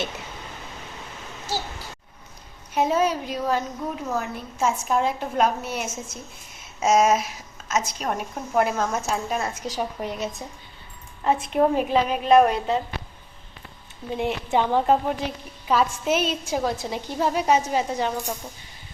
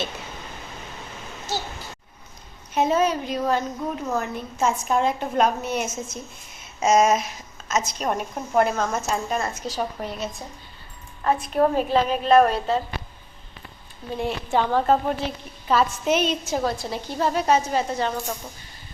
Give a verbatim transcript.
Hello everyone, good morning. তো আজকে আরও একটা ভ্লগ নিয়ে এসেছি। আজকে অনেকক্ষণ পরে মামা চান টান আজকে সব হয়ে গেছে। আজকেও মেঘলা মেঘলা ওয়েদার, মানে জামা কাপড় যে কাচতেই ইচ্ছে করছে না। কিভাবে কাচবে এত জামা কাপড়?